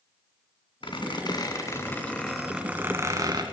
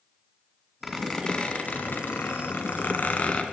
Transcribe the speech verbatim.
(no speech)